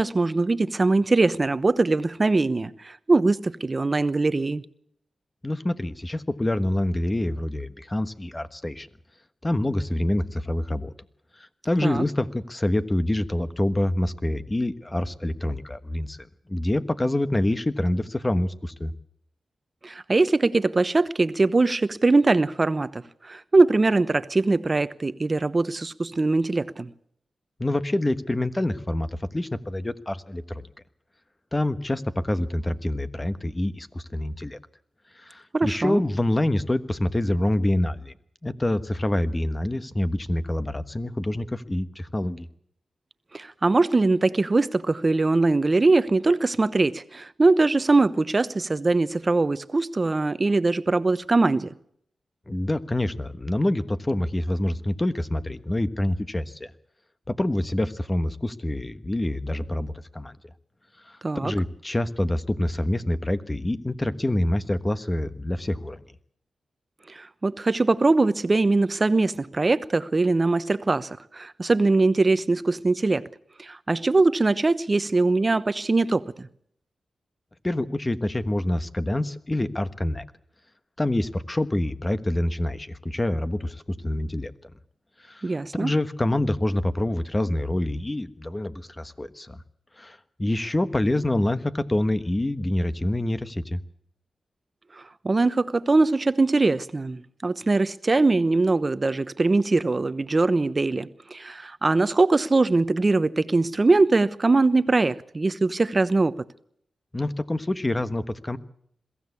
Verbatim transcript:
Сейчас можно увидеть самые интересные работы для вдохновения, ну, выставки или онлайн-галереи. Ну смотри, сейчас популярны онлайн-галереи вроде Behance и ArtStation. Там много современных цифровых работ. Также из Так. выставок советую Digital October в Москве и Ars Electronica в Линце, где показывают новейшие тренды в цифровом искусстве. А есть ли какие-то площадки, где больше экспериментальных форматов? Ну, например, интерактивные проекты или работы с искусственным интеллектом? Но вообще для экспериментальных форматов отлично подойдет Ars Electronica. Там часто показывают интерактивные проекты и искусственный интеллект. Хорошо. Еще в онлайне стоит посмотреть The Wrong Biennale. Это цифровая биеннале с необычными коллаборациями художников и технологий. А можно ли на таких выставках или онлайн-галереях не только смотреть, но и даже самой поучаствовать в создании цифрового искусства или даже поработать в команде? Да, конечно, на многих платформах есть возможность не только смотреть, но и принять участие. Попробовать себя в цифровом искусстве или даже поработать в команде. Так. Также часто доступны совместные проекты и интерактивные мастер-классы для всех уровней. Вот хочу попробовать себя именно в совместных проектах или на мастер-классах. Особенно мне интересен искусственный интеллект. А с чего лучше начать, если у меня почти нет опыта? В первую очередь начать можно с Cadence или Art Connect. Там есть воркшопы и проекты для начинающих, включая работу с искусственным интеллектом. Ясно. Также в командах можно попробовать разные роли и довольно быстро освоиться. Еще полезны онлайн-хакатоны и генеративные нейросети. Онлайн-хакатоны звучат интересно. А вот с нейросетями немного даже экспериментировала в Midjourney и Daily. А насколько сложно интегрировать такие инструменты в командный проект, если у всех разный опыт? Но в таком случае разный опыт в команде